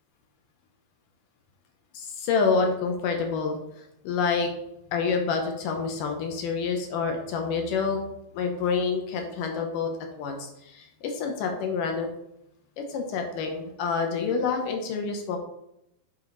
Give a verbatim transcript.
So uncomfortable. Like, are you about to tell me something serious or tell me a joke? My brain can't handle both at once. It's unsettling random. It's unsettling. Uh, do you laugh in serious moments?